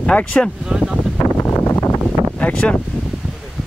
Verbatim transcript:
Action. Action.